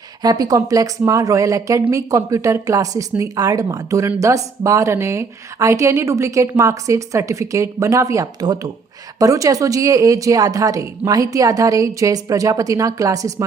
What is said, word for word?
Happy કોમ્પ્લેક્સમાં royal academy computer ક્લાસીસની આડમાં ધોરણ દસ બાર અને આઈટીઆઈની ડુપ્લિકેટ માર્કશીટ સર્ટિફિકેટ બનાવી આપતો હતો. ભરૂચ એસઓજીએ એ જે આધારે માહિતી આધારે જયેશ પ્રજાપતિના ક્લાસીસમાં